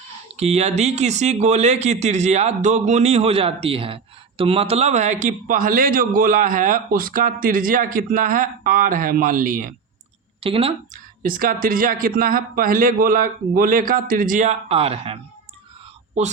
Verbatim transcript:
कि यदि किसी गोले की त्रिज्या दोगुनी हो जाती है, तो मतलब है कि पहले जो गोला है उसका त्रिज्या कितना है, आर है मान लिए, ठीक है ना। इसका त्रिज्या कितना है, पहले गोला गोले का त्रिज्या आर है।